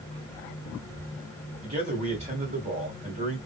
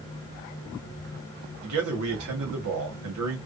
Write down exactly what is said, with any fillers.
Together we attended the ball, and very